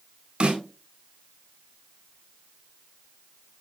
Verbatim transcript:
(no speech)